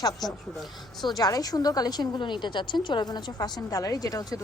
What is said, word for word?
সাতশো। সো যারাই সুন্দর কালেকশনগুলো নিতে চাচ্ছেন চলে আসবেন হচ্ছে ফ্যাশন গ্যালারি, যেটা হচ্ছে